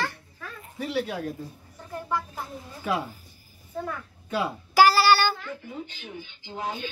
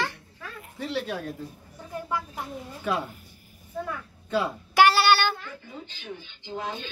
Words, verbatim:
फिर लेके आ गया तू का का का लगा लो।